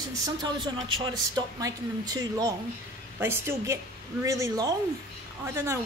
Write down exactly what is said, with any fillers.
And sometimes when I try to stop making them too long, they still get really long. I don't know